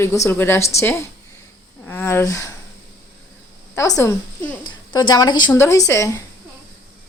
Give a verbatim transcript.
গোসল করে আসছে। আর তাবাসুম তো জামাটা কি সুন্দর হয়েছে?